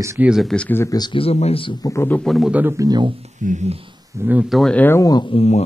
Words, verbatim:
Pesquisa, pesquisa, pesquisa, mas o comprador pode mudar de opinião. Uhum. Então, é uma, uma,